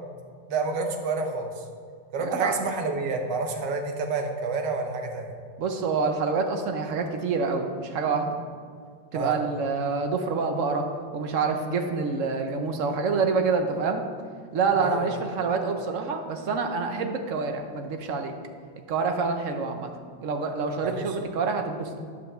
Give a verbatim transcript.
لا ما جربتش كوارع خالص. جربت حاجه اسمها حلويات، ما اعرفش الحلويات دي تبع الكوارع ولا حاجه تانية. بص هو الحلويات اصلا هي حاجات كتيره قوي مش حاجه واحده. تبقى اه الضفر بقى البقره ومش عارف جفن الجاموسه وحاجات غريبه كده انت فاهم. لا لا انا ماليش في الحلويات قوي بصراحه، بس انا انا احب الكوارع ما اكدبش عليك. الكوارع فعلا حلوه عامه، لو لو شربت شوربه الكوارع هتتبسط.